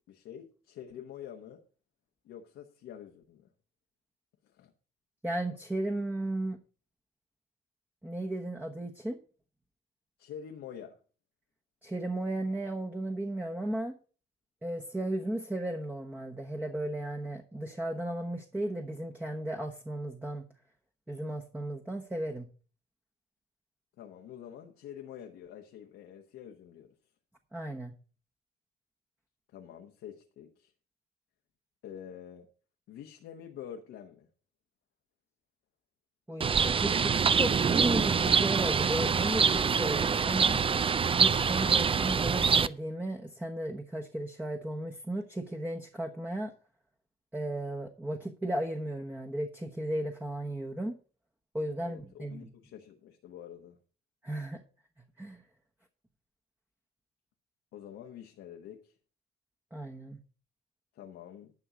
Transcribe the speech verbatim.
bir şey. Çerimoya mı yoksa siyah üzüm mü? Yani çerim ne dedin adı için? Çerimoya. Çerimoya ne olduğunu bilmiyorum ama e, siyah üzümü severim normalde. Hele böyle yani dışarıdan alınmış değil de bizim kendi asmamızdan, üzüm asmamızdan severim. Tamam, o zaman çerimoya diyor. Ay şey e, siyah üzüm diyoruz. Aynen. Tamam, seçtik. Ee, vişne mi böğürtlen mi? Bu işte çok iyi bir şey oldu. Böğürtlen de çok severim ama vişneyi böğürtlen daha sevdiğimi sen de birkaç kere şahit olmuşsunuz. Çekirdeğini çıkartmaya e, vakit bile ayırmıyorum yani. Direkt çekirdeğiyle falan yiyorum. O yüzden Evet, o beni çok şaşırtmıştı bu arada. O zaman vişne dedik. aynen. Tamam.